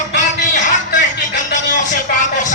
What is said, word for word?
Bakit lahat na hindi ganda niyo si Paco